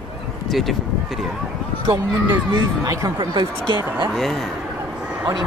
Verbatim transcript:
Do a different video. Strong Windows Movie, I can put them both together. Yeah.